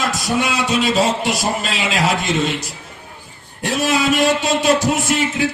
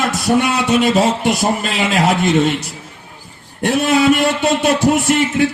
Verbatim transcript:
সনাতনী ভক্ত সম্মেলনে হাজির হয়েছে এবং আমি অত্যন্ত খুশি।